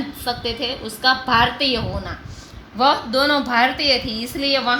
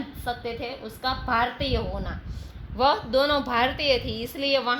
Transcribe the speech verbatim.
सकते थे उसका भारतीय होना। वह दोनों भारतीय थी, इसलिए वहाँ